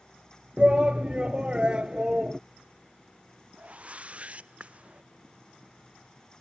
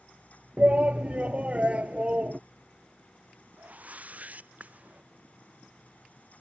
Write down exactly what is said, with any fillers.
From your heart, apple.